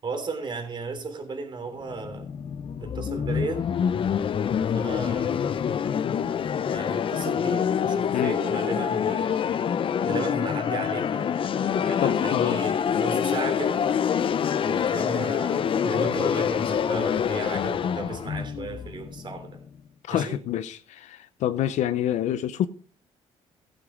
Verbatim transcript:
هو اصلا يعني انا لسه واخد بالي ان هو اتصل بيا، ان هو يعني اتصل بيه ومش متفاجئ غالبا. غالبا هنعدي عليك طب خلاص. نص ساعة كده، وكلمك اقول لك ننزل بقى ولا اي حاجة وتدبس معايا شوية في اليوم الصعب ده. طيب ماشي. ماشي. طب ماشي يعني ش- شوف